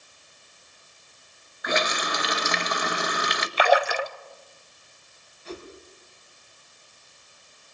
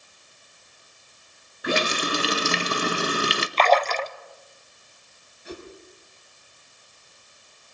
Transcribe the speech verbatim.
(no speech)